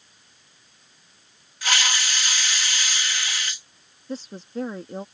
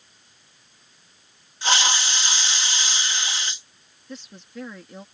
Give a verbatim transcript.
This was very ill